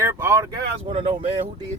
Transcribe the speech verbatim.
All the guys want to know, man, who did